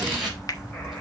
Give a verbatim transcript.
(no speech)